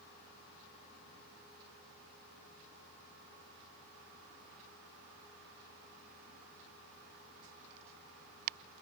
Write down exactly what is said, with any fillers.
(no speech)